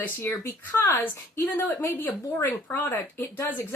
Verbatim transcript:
this year, because even though it may be a boring product, it does exactly